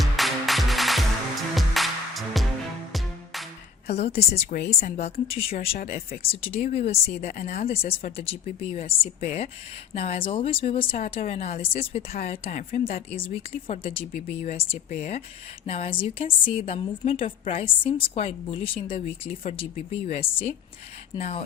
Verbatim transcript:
Hello, this is Grace and welcome to SureShot F X. So today we will see the analysis for the G B P U S D pair. Now as always, we will start our analysis with higher time frame, that is weekly for the G B P U S D pair. Now as you can see, the movement of price seems quite bullish in the weekly for G B P U S D. Now